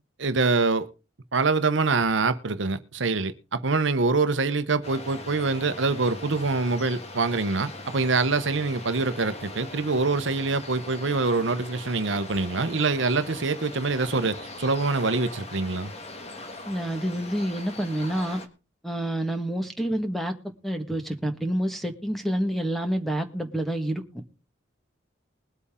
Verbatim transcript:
இத பலவிதமான ஆப் இருக்குங்க, செயலி. அப்போ நீங்க ஒரு ஒரு செயலிக்கா போய் போய் போய் வந்து அதாவது இப்போ ஒரு புது ஃபோ மொபைல் வாங்குறீங்கன்னா, அப்ப இந்த எல்லா செயலியும் நீங்க பதிவிறக்க இறக்கிட்டு, திருப்பி ஒரு ஒரு செயலியா போய் போய் போய் ஒரு நோட்டிஃபிகேஷன் நீங்க ஆன் பண்ணுவீங்களா? இல்ல எல்லாத்தையும் சேர்த்து வச்ச மாரி ஏதாச்சும் ஒரு சுலபமான வழி வச்சிருக்கிறீங்களா? நான் அது வந்து என்ன பண்ணுவேன்னா, ஆ நான் மோஸ்ட்லி வந்து பேக்கப் தான் எடுத்து வச்சிருப்பேன். அப்படிங்கும்போது செட்டிங்ஸ்லேருந்து எல்லாமே பேக்கப்ல தான் இருக்கும்.